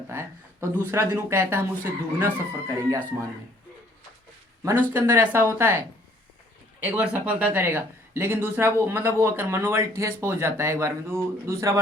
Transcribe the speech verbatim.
है, तो दूसरा दिन वो कहता है हम उससे दुगना सफर करेंगे आसमान में। मनुष्य के अंदर ऐसा होता है, एक बार सफलता करेगा लेकिन दूसरा वो मतलब वो अगर मनोबल ठेस पहुंच जाता है एक बार में, तो दूसरा बार